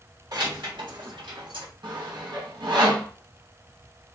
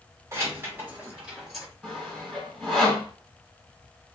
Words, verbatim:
(no speech)